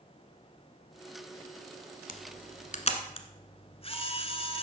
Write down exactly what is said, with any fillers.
(no speech)